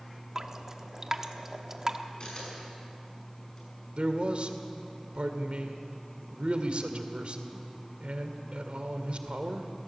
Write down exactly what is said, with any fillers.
There was, pardon me, really such a person, and at all in his power?